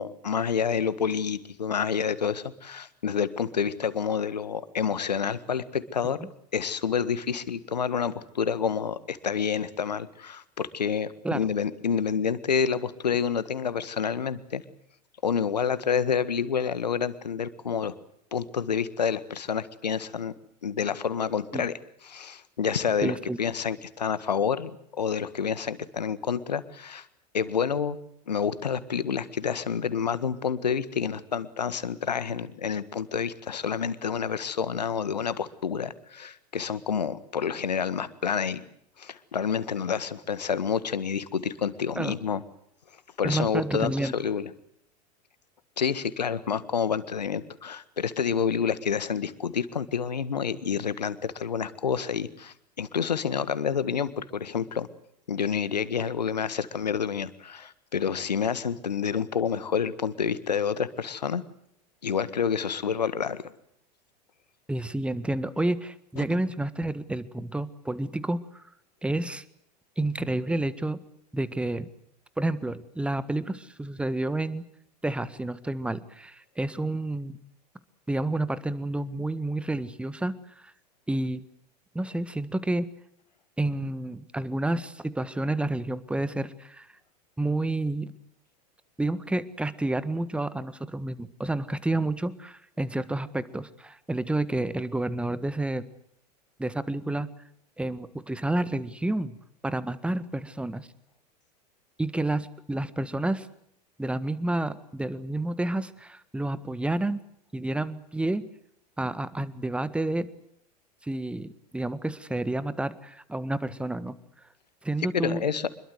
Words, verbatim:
más allá de lo político, más allá de todo eso, desde el punto de vista como de lo emocional para el espectador, es súper difícil tomar una postura como está bien, está mal, porque Claro. independ- independiente de la postura que uno tenga personalmente, uno igual a través de la película logra entender como los puntos de vista de las personas que piensan de la forma Mm. contraria, ya sea de Sí, los que estoy. piensan que están a favor o de los que piensan que están en contra. Es bueno, me gustan las películas que te hacen ver más de un punto de vista y que no están tan centradas en, en el punto de vista solamente de una persona o de una postura, que son como por lo general más planas y realmente no te hacen pensar mucho ni discutir contigo Claro. mismo. Por Es eso más me para gustó tanto esa entretenimiento. película. Sí, sí, claro, es más como para entretenimiento. Pero este tipo de películas que te hacen discutir contigo mismo y, y replantearte algunas cosas, y incluso si no cambias de opinión, porque por ejemplo, yo no diría que es algo que me va a hacer cambiar de opinión, pero si me hace entender un poco mejor el punto de vista de otras personas, igual creo que eso es súper valorable. Sí, sí, entiendo. Oye, ya que mencionaste el, el punto político, es increíble el hecho de que, por ejemplo, la película su- sucedió en Texas, si no estoy mal. Es un, digamos, una parte del mundo muy, muy religiosa y, no sé, siento que en algunas situaciones la religión puede ser muy, digamos que castigar mucho a, a nosotros mismos. O sea, nos castiga mucho en ciertos aspectos. El hecho de que el gobernador de ese, de esa película eh, utilizara la religión para matar personas y que las, las personas de la misma, del mismo Texas lo apoyaran y dieran pie a- a- al debate de si, digamos que se debería matar a una persona, ¿no? Sí, Siendo pero tú, eso,